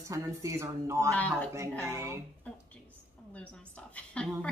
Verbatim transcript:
tendencies are not, not helping no. me. Oh, jeez. I'm losing stuff.